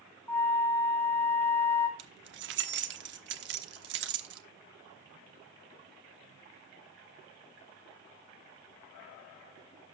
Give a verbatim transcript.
(no speech)